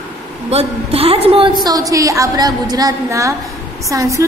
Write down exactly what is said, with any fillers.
બધા જ મહોત્સવ છે એ આપણા ગુજરાતના સાંસ્કૃતિક